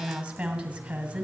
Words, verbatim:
Miles found his cousin